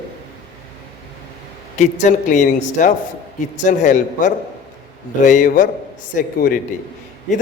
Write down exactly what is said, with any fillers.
Kitchen cleaning staff, kitchen helper, driver, security.